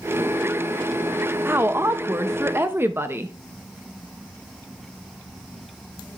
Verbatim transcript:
How awkward for everybody.